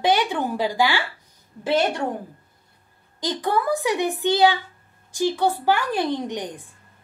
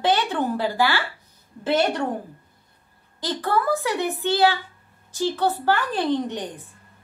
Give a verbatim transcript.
bedroom, ¿verdad? Bedroom. ¿Y cómo se decía, chicos, baño en inglés?